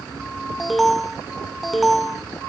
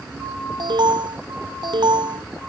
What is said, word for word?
(no speech)